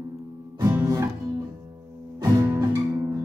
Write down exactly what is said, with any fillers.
(no speech)